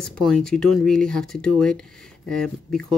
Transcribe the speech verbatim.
point you don't really have to do it um, because